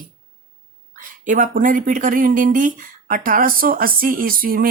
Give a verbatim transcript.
एक बार पुनः रिपीट कर रही हूँ हिंदी हिंदी अठारह सौ अस्सी ईस्वी में